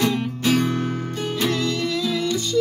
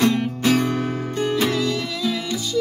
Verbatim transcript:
(no speech)